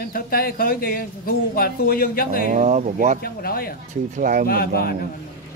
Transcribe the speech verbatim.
thực tế khơi cái khu và tua dương giống thì oh, bọt chư thao mình